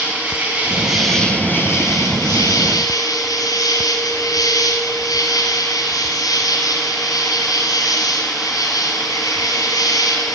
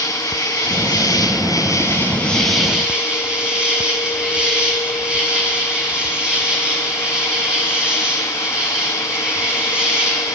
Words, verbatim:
(no speech)